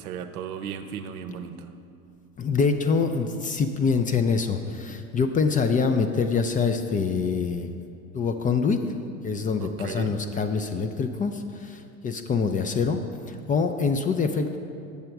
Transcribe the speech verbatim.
se vea todo bien fino, bien bonito. De hecho, sí piense en eso. Yo pensaría meter ya sea este tubo conduit, que es donde okay. pasan los cables eléctricos, que es como de acero, o en su defecto